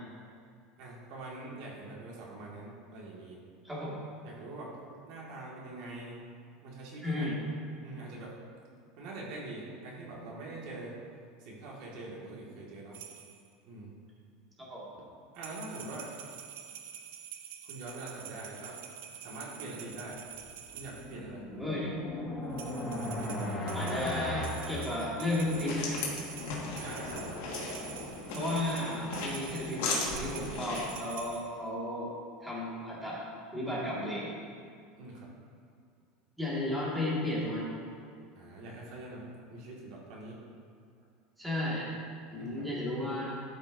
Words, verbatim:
อ่ะประมาณนั้นอยากเห็นแบบไดโนเสาร์ประมาณนั้นอะไรอย่างนี้ครับผมอยากรู้ว่าแบบหน้าตาเป็นยังไงมันใช้ชีวิตยังไงอืมอืมอาจจะแบบมันน่าตื่นเต้นดีการที่แบบเราไม่ได้เจอสิ่งที่เราเคยเจอหรือคนอื่นเคยเจอเนาะอืมครับผมอ่าแล้วถ้าสมมติว่าคุณย้อนเวลากลับไปได้แบบสามารถเปลี่ยนอดีตได้คุณอยากเปลี่ยนอะไรเฮ้ยอาจจะเกี่ยวกับเรื่องศิลป์อ่าเพราะว่ามีศิลปินที่ผมชอบแล้วเขาทำอัตวิบากกรรมตัวเองอืมครับอยากจะย้อนไปเปลี่ยนตรงนั้นอ่าอยากให้เขายังแบบมีชีวิตถึงตอนนี้ใช่ผมอืมครับอยากจะรู้ว่า